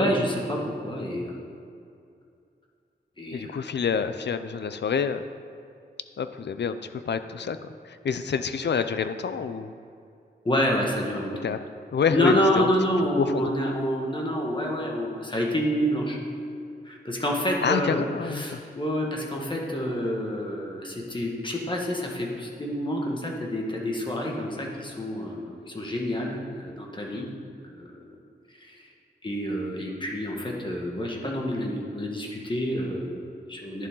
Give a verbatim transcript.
Ouais, je sais pas pourquoi et heu Et du et coup, au fil, heu, au fur et à mesure de la soirée, heu, hop, vous avez un petit peu parlé de tout ça, quoi. Et c cette discussion, elle a duré longtemps ou Ouais, ouais, ça a duré c'était longtemps. rapide? Ouais, Non, oui, c'était non, vraiment non, c'était non, on profonde. on a on non, non, ouais, ouais, on ça a été une nuit blanche. Parce qu'en fait, Ah oui, heu carrément, ouais, d'accord. ouais, ouais, parce qu'en fait, heu, c'était je sais pas, tu sais, ça fait c'est des moments comme ça, tu as des tu as des soirées comme ça qui sont, heu, qui sont géniales, heu, dans ta vie, heu et heu et puis en fait, heu, ouais, j'ai pas dormi de la nuit. On a discuté, heu, sur